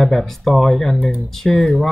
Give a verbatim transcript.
แบบ store อีกอันหนึ่งชื่อว่า